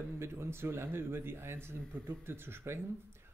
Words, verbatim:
mit uns so lange über die einzelnen Produkte zu sprechen.